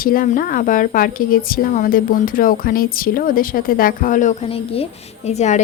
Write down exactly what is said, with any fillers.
ছিলাম না, আবার পার্কে গেছিলাম, আমাদের বন্ধুরা ওখানেই ছিল, ওদের সাথে দেখা হলো ওখানে গিয়ে। এই যে